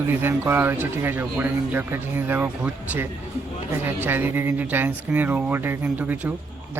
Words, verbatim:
Design করা হয়েছে, ঠিক আছে। উপরে কিন্তু একটা জিনিস দেখো ঘুরছে, ঠিক আছে। চারিদিকে কিন্তু জায়ান্ট স্ক্রিনের রোবটের কিন্তু কিছু